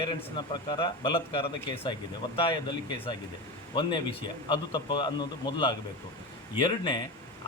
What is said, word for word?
ಪೇರೆಂಟ್ಸ್ನ ಪ್ರಕಾರ ಬಲಾತ್ಕಾರದ ಕೇಸಾಗಿದೆ, ಒತ್ತಾಯದಲ್ಲಿ ಕೇಸಾಗಿದೆ. ಒಂದನೇ ವಿಷಯ ಅದು ತಪ್ಪು ಅನ್ನೋದು ಮೊದಲಾಗಬೇಕು. ಎರಡನೇ,